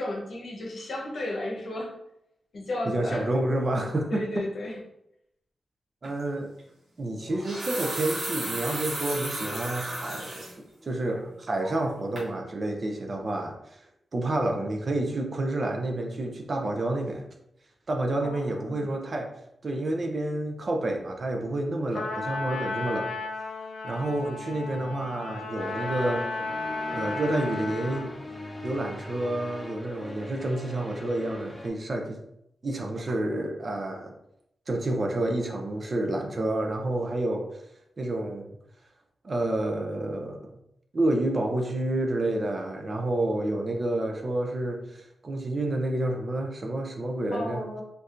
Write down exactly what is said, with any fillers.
这种经历就是相对来说比较比较小众是吧？对对对。呃，你其实这个天气，你要是说你喜欢海，就是海上活动啊之类这些的话，不怕冷，你可以去昆士兰那边去去大堡礁那边，大堡礁那边也不会说太对，因为那边靠北嘛，它也不会那么冷，不像墨尔本这么冷。然后去那边的话，有那个呃热带雨林，有缆车，有那种也是蒸汽小火车一样的，可以上一程是呃。蒸汽火车一程是缆车，然后还有那种呃鳄鱼保护区之类的，然后有那个说是宫崎骏的那个叫什么什么什么鬼来着？